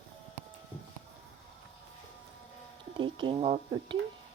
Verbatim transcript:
The King of Beauty.